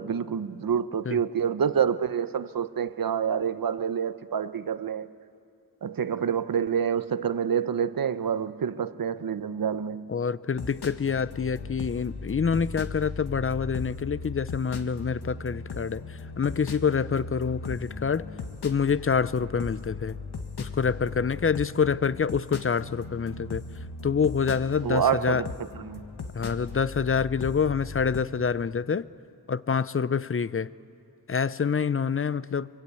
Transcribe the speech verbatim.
बिल्कुल ज़रूरत होती हुँ। होती है और दस हज़ार रुपए सब सोचते हैं कि हाँ यार एक बार ले लें, अच्छी पार्टी कर लें, अच्छे कपड़े-वपड़े ले आएँ, उस चक्कर में ले तो लेते हैं एक बार और फिर फँसते हैं असली जंजाल में। और फिर दिक्कत ये आती है कि इन इन्होंने क्या करा था बढ़ावा देने के लिए कि जैसे मान लो मेरे पास क्रेडिट कार्ड है, अब मैं किसी को रेफ़र करूँ क्रेडिट कार्ड तो मुझे चार सौ रुपये मिलते थे, उसको रेफ़र करने के, जिसको रेफ़र किया उसको चार सौ रुपये मिलते थे। तो वो हो जाता था वो दस आठ सौ हज़ार। के चक्कर में। हाँ, तो दस हज़ार की जगह हमें साढ़े दस हज़ार मिलते थे और पाँच सौ रुपये फ्री के। ऐसे में इन्होंने मतलब